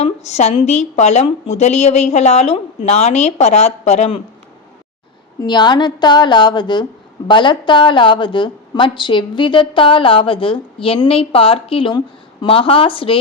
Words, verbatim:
சந்தி பலம் முதலியவைகளாலும் நானே பராத்பரம். ஞானத்தாலாவது பலத்தாலாவது மற்றெவ்விதத்தாலாவது என்னை பார்க்கிலும் மகா சிரே